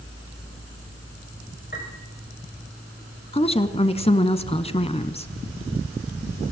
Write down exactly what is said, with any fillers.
Polish up or make someone else polish my arms.